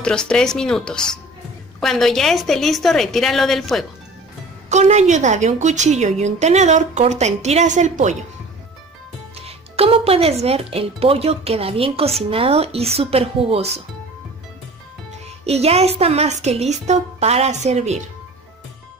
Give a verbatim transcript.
otros tres minutos. Cuando ya esté listo, retíralo del fuego. Con ayuda de un cuchillo y un tenedor, corta en tiras el pollo. Como puedes ver, el pollo queda bien cocinado y súper jugoso. Y ya está más que listo para servir.